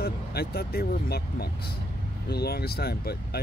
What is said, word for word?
I thought they were muck mucks for the longest time, but I